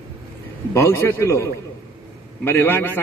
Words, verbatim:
భవిష్యత్తులో మరి ఇలాంటి